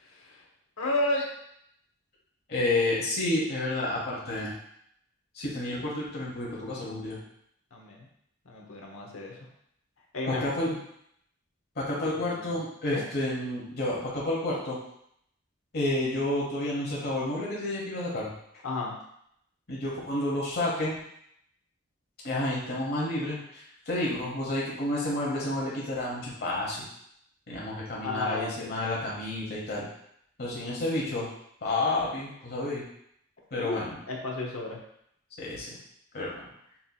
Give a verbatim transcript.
Eh, sì, è verdad, aparte, sí, tenía el cuarto y también puedo ir para tu casa algún día. También, también podríamos hacer eso. Ey, Para me... acá, para el, pa' acá, para el cuarto, ¿Qué? este, ya va, para acá, para el cuarto, eh, yo todavía no he sacado el mueble que te dije que iba a sacar. Ajá. Y yo cuando lo saque, ajá, y estemos más libres, te digo, vos sabés que con ese mueble, ese mueble quitará mucho espacio. Teníamos que caminar ahí Ah, encima de la camita y tal. Entonces, sin ese bicho, papi, vos sabés. Pero bueno, espacio de sobra. sí, sí, pero bueno.